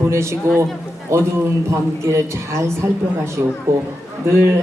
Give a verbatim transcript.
보내시고 어두운 밤길 잘 살펴가시옵고 늘